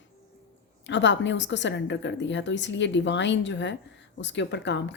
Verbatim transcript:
अब आपने उसको सरेंडर कर दिया, तो इसलिए डिवाइन जो है उसके ऊपर काम